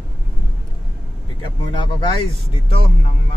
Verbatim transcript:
Pick up muna ako guys dito ng